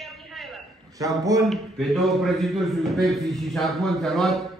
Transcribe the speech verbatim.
Șampon, pe două prăjituri și Pepsi și șampon ți-a luat?